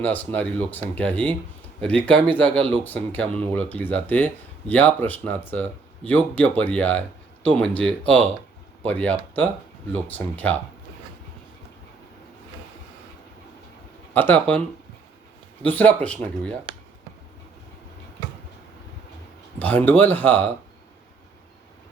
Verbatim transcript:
असणारी लोकसंख्या ही रिकामी जागा लोकसंख्या म्हणून ओळखली जाते. या प्रश्नाचं योग्य पर्याय तो म्हणजे अ पर्याप्त लोकसंख्या. आता आपण दुसरा प्रश्न घेऊया. भांडवल हा